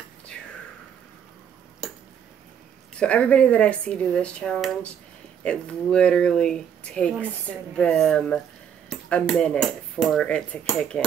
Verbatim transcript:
So everybody that I see do this challenge, it literally takes them a minute for it to kick in.